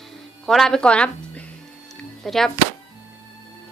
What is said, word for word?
ขอลาไปก่อนครับสวัสดีครับ